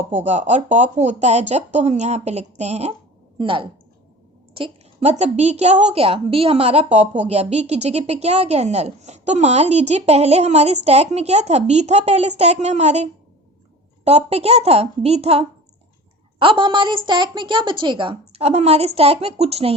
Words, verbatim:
होगा, और पॉप होता है जब, तो हम यहाँ पे लिखते हैं नल। ठीक, मतलब बी क्या हो गया, बी हमारा पॉप हो गया, बी की जगह पे क्या आ गया, नल। तो मान लीजिए पहले हमारे स्टैक में क्या था, बी था, पहले स्टैक में हमारे टॉप पे क्या था, बी था। अब हमारे स्टैक में क्या बचेगा, अब हमारे स्टैक में कुछ नहीं